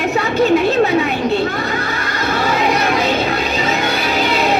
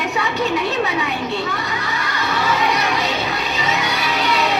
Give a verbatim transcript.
बैसाखी नहीं मनाएंगे।